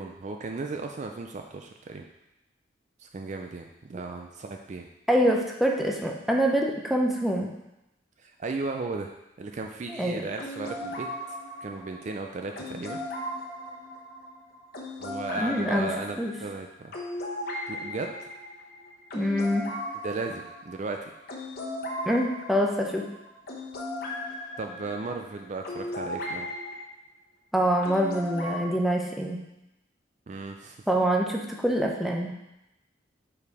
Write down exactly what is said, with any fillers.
هو كان نازل اصلا ألفين وتسعتاشر تقريبا، بس كان جامد يعني، ده صاحب بيه. ايوه افتكرت اسمه، انابل كومز هوم. ايوه هو ده اللي كان فيه ايوه العيال الصغيره في البيت، كانوا بنتين او ثلاثه تقريبا، مم، وقعدوا انا بقى انا مشفتوش. طلعت بقى. بجد مم. ده لازم دلوقتي. مم. خلاص اشوف. طب مارفل بقى اتفرجت على ايه في مارفل؟ اه مارفل دي نايس يعني، امم طبعا شفت كل الافلام.